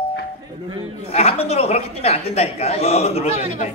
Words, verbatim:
아, 한 번 누르면 그렇게 뜨면 안 된다니까. 여러 번 눌러줘야 된다.